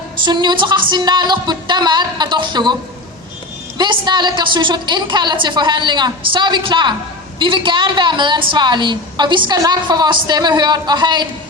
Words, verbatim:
Sunniutakaksinnaler på damat og dorslugo. Hvis naalakkersuisut indkalder til forhandlinger, så er vi klar. Vi vil gerne være medansvarlige, og vi skal nok få vores stemme hørt og have et